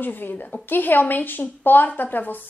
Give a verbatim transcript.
de vida. O que realmente importa para você.